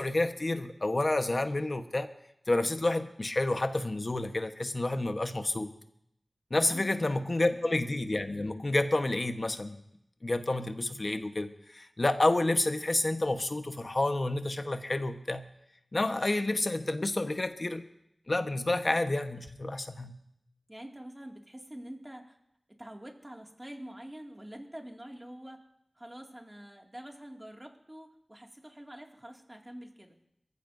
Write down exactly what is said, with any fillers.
قبل كده كتير أو أنا زهقان منه وبتاع، بتبقى نفسية الواحد مش حلوة حتى في النزولة كده، تحس إن الواحد ما بيبقاش مبسوط. نفس فكرة لمّا تكون جايب طقم جديد يعني، لمّا تكون جايب طقم العيد مثلًا، جايب طقم تلبسه في العيد وكده، لأ أول لبسة دي تحس إن أنت مبسوط وفرحان وإن أنت شكلك حلو وبتاع، إنما أي لبس أنت لبسته قبل كده كتير، لأ بالنسبة لك عادي يعني مش هتبقى أحسن حاجة. يعني أنت مثلًا بتحس إن أنت اتعودت على style معيّن، والّا أنت من النوع اللي هو خلاص أنا ده مثلًا جرّبته وحسيته حلو عليَّ فخلاص أنا هاكمّل كده؟